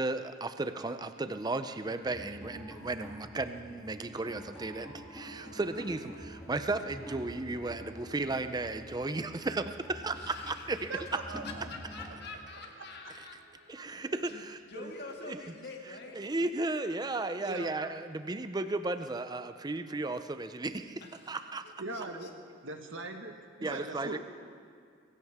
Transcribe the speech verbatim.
after the after the launch, he went back and went went and makan Maggi goreng or something like that. So the thing is, myself and Joey, we were at the buffet line there enjoying ourselves. Joey also went late, right? Yeah, yeah, yeah. The mini burger buns are, are pretty, pretty awesome actually. Yeah, that's slided. Yeah, that's slided.